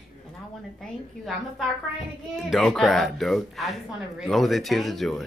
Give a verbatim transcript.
And I want to thank you. I'm going to start crying again. Don't cry. Don't. I just want to really As long as they're tears of joy.